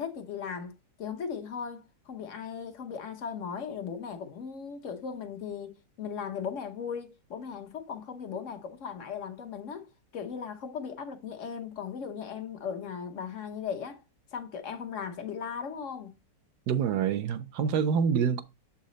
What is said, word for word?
thích thì đi làm, thì không thích thì thôi, không bị ai không bị ai soi mói, rồi bố mẹ cũng kiểu thương mình thì mình làm thì bố mẹ vui, bố mẹ hạnh phúc, còn không thì bố mẹ cũng thoải mái để làm cho mình á, kiểu như là không có bị áp lực như em. Còn ví dụ như em ở nhà bà hai như vậy á, xong kiểu em không làm sẽ bị la đúng không? Đúng rồi, không phải cũng không bị,